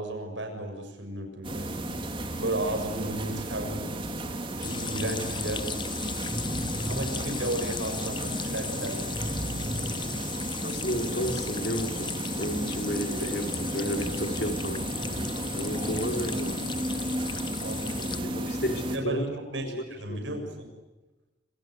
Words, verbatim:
O zaman ben de onu sürünürdüm. Böyle ağzımı çıkardım. İğrenç bir yer. Ama çıkınca oraya dalmadan ilerler. Nasıl oldu biliyor musun? Benim için böyle bir ev, böyle bir dört yıl sonra. Ben o böyle. İstemiştim. Ya ben onu çok beğenmiştim biliyor musun?